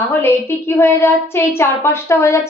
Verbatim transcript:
তাহলে এটি কি হয়ে যাচ্ছে, এই চার পাঁচটা হয়ে যাচ্ছে